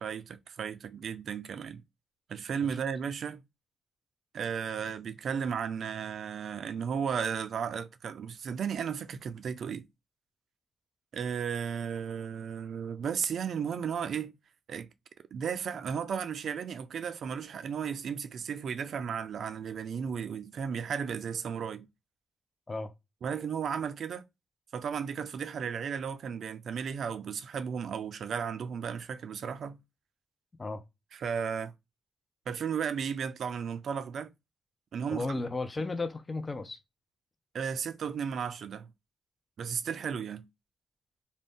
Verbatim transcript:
فايتك فايتك جدا كمان. الفيلم ده يا باشا آه بيتكلم عن آه ان هو آه مش صدقني انا فاكر كانت بدايته ايه. آه بس يعني المهم ان هو ايه، آه، دافع. هو طبعا مش ياباني او كده، فمالوش حق ان هو يس- يمسك السيف ويدافع مع ال- عن اليابانيين وي- ويفهم يحارب زي الساموراي، اه. ولكن هو عمل كده. فطبعا دي كانت فضيحة للعيلة اللي هو كان بينتمي ليها او بصاحبهم او شغال عندهم بقى، مش فاكر بصراحة. اه. ف... فالفيلم بقى بي- بيطلع من المنطلق ده ان طب هم هو خلاص. ال- هو الفيلم ده تقييمه كام اصلا؟ آه ستة واتنين من عشرة ده، بس ستيل حلو يعني.